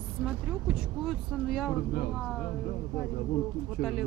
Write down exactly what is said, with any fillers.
Смотрю, кучкуются, но я вот была да, да, да, да, вон, вот